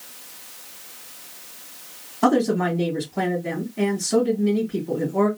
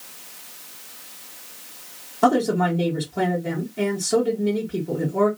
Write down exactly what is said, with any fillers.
Others of my neighbors planted them, and so did many people in Or-